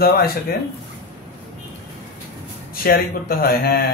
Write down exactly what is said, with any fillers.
আয়শাকে sharing করতে হয়। হ্যাঁ